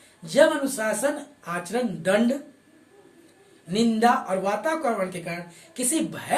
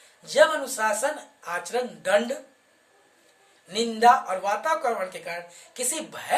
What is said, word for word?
जब अनुशासन, आचरण, दंड, निंदा और वातावरण के कारण किसी भय